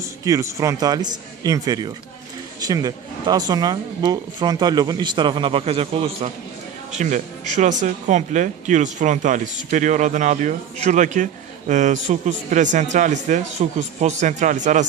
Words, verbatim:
Gyrus frontalis inferior. Şimdi daha sonra bu frontal lobun iç tarafına bakacak olursak, şimdi şurası komple gyrus frontalis superior adını alıyor. Şuradaki e, sulcus precentralis ile sulcus postcentralis arasında